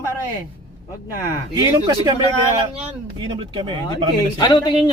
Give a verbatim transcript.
Pare, wag na. Iinom kasi kami, kaya iinom ulit kami. Hindi pa kami. Ano tingin niyo?